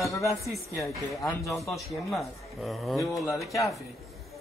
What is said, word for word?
Rossiyskiy aka, Andijon Toshkent emas. Devorlari kafe.